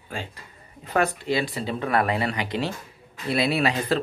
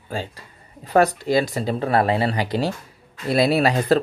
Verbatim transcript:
Right first ಎಂಟು centimetre ನಾ ಲೈನನ್ನು ಹಾಕಿನಿ. ಈ ಲೈನಿಗೆ ನಾ ಹೆಸರು